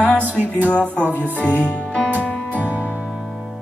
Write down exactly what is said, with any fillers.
I'll sweep you off of your feet.